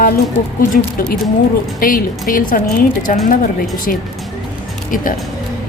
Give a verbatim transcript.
ಕಾಲು, ಕೊಕ್ಕು, ಜುಟ್ಟು, ಇದು ಮೂರು ಟೈಲ್ ಟೈಲ್ ಸಹ ನೀಟ್ ಚಂದ ಬರಬೇಕು ಶೇಪ್ ಈ ಥರ.